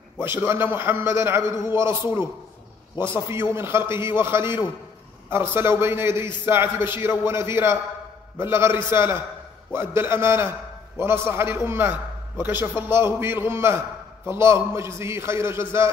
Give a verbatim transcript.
وأشهد أن محمدًا عبده ورسوله وصفيه من خلقه وخليله، أرسله بين يدي الساعة بشيرًا ونذيرًا، بلغ الرسالة وأدى الأمانة ونصح للأمة وكشف الله به الغمة، فاللهم اجزه خير جزاء